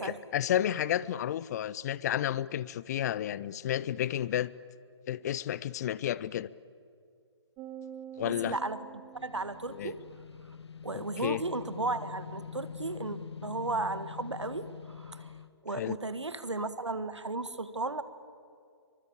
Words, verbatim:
طيب. اسامي حاجات معروفة سمعتي عنها ممكن تشوفيها، يعني سمعتي بريكنج باد؟ اسم اكيد سمعتيه قبل كده بصي، لا ولا؟ انا كنت بتفرج على تركي إيه. و- اوكي. وهندي. انطباعي عن التركي ان هو عن الحب قوي و- حلو. وتاريخ زي مثلا حريم السلطان